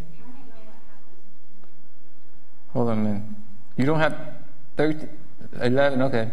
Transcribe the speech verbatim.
Hold on a minute. You don't have thirteen, eleven, okay.